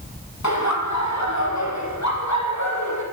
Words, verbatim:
(no speech)